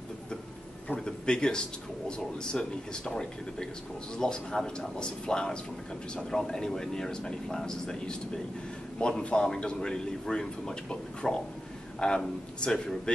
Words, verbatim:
the, the, probably the biggest cause, or certainly historically the biggest cause, was loss of habitat, loss of flowers from the countryside. There aren't anywhere near as many flowers as there used to be. Modern farming doesn't really leave room for much but the crop. Um, so if you're a